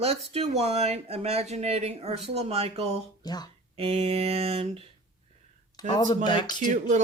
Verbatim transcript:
let's do wine, imaginating Ursula Michael. Yeah. And that's all the my cute little